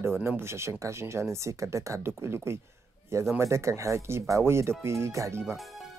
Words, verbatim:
da wannan busasshen kashin shanun sai ka daka duk kulikui ya zama dakan hayaki ba wai da kuyi gari ba.